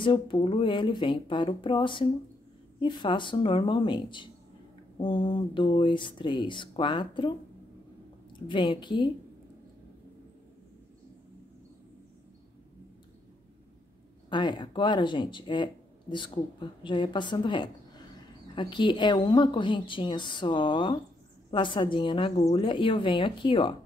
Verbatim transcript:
Eu pulo ele, venho para o próximo e faço normalmente. Um, dois, três, quatro. Venho aqui. Ah, é. Agora, gente, é... Desculpa, já ia passando reto. Aqui é uma correntinha só, laçadinha na agulha, e eu venho aqui, ó.